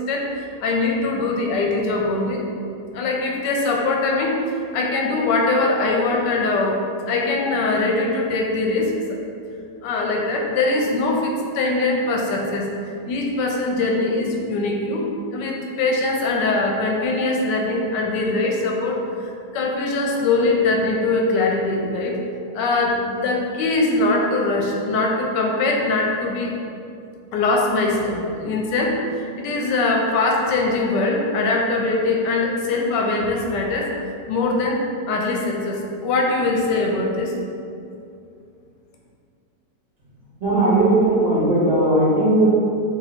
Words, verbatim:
Instead, I need to do the I T job only. Uh, Like if they support me, I can do whatever I want and uh, I can uh, ready to take the risks. Uh, like that, there is no fixed timeline for success. Each person's journey is unique. With patience and uh, continuous learning and the right support, confusion slowly turn into a clarity. Right? Uh, the key is not to rush, not to compare, not to be lost myself in self. It is a fast changing world, adaptability and self awareness matters more than early success. What you will say about this? Yeah, I agree with your point, but uh, I think